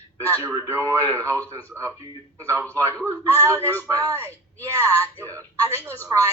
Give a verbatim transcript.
that uh, you were doing and hosting a few things. I was like, who is this? Oh, that's right. Yeah, yeah. I think it was so. Friday.